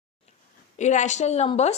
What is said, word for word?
irrational numbers